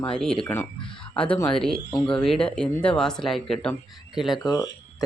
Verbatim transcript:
மாதிரி இருக்கணும். அது மாதிரி உங்கள் வீடு எந்த வாசலாக இருக்கட்டும், கிழக்கோ